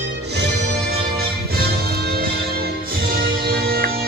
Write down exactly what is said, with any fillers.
(no speech)